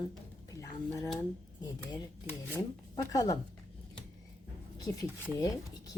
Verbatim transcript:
Planların nedir diyelim bakalım. İki fikri, iki